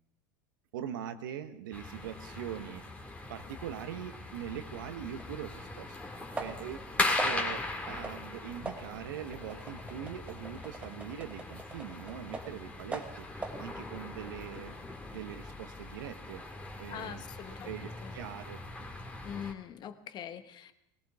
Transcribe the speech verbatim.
formate delle situazioni particolari nelle quali io pure ho esposto, perché eh, indicare le volte in cui ho dovuto stabilire dei confini, no? Mettere dei paletti, anche con delle, delle risposte dirette, eh, Assolutamente. chiare. Mh, okay.